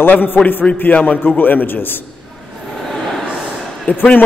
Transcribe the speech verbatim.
eleven forty-three p m on Google Images. It pretty much